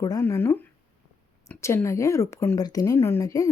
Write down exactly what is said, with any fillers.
ಕೂಡ ನಾನು ಚೆನ್ನಾಗಿ ರುಬ್ಕೊಂಡು ಬರ್ತೀನಿ ನುಣ್ಣಗೆ